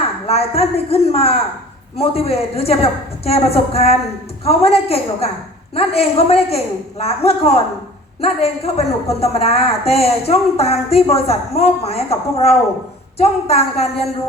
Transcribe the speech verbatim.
หลายท่านที่ขึ้นมาโมทิเวตหรือจะแบบแชร์ประสบการณ์เขาไม่ได้เก่งหรอกค่ะนั่นเองก็ไม่ได้เก่งหลายเมื่อก่อนนั่นเองเขาเป็นหนุ่มคนธรรมดาแต่ช่องทางที่บริษัทมอบหมายให้กับพวกเราช่องทางการเรียนรู้